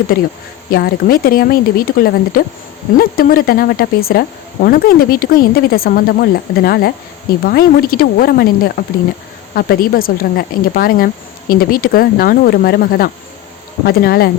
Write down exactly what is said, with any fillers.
தெரியும். யாருக்குமே தெரியாமல் இந்த வீட்டுக்குள்ளே வந்துட்டு என்ன திமிரு தனாவட்டா பேசுகிற, உனக்கும் இந்த வீட்டுக்கும் எந்த வித சம்மந்தமும் இல்லை, அதனால் நீ வாயை முடிக்கிட்டு ஓரமாக நின்று அப்படின்னு. அப்போ தீபா சொல்கிறாங்க, இங்கே பாருங்கள், இந்த வீட்டுக்கு நானும் ஒரு மருமக தான், அதனால்